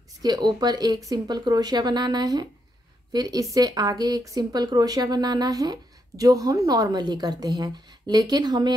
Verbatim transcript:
इसके ऊपर एक सिंपल क्रोशिया बनाना है, फिर इससे आगे एक सिंपल क्रोशिया बनाना है जो हम नॉर्मली करते हैं, लेकिन हमें